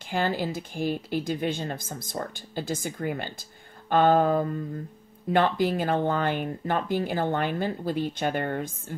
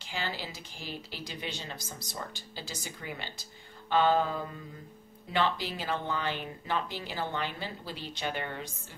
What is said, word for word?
can indicate a division of some sort, a disagreement, um, not being in a line, not being in alignment with each other's